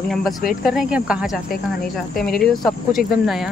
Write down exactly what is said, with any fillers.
हम बस वेट कर रहे हैं कि हम कहाँ जाते हैं कहाँ नहीं जाते। मेरे लिए तो सब कुछ एकदम नया